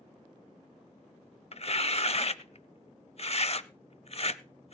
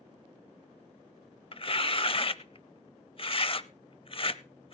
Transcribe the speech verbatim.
(no speech)